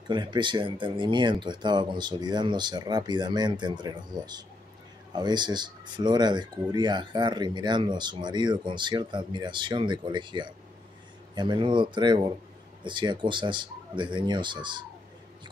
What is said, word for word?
que una especie de entendimiento estaba consolidándose rápidamente entre los dos. A veces Flora descubría a Harry mirando a su marido con cierta admiración de colegial, y a menudo Trevor decía cosas desdeñosas,